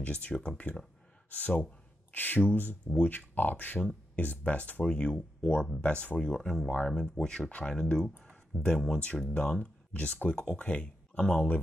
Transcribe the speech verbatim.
just to your computer. So choose which option is best for you or best for your environment, what you're trying to do. Then once you're done, just click OK. I'm gonna leave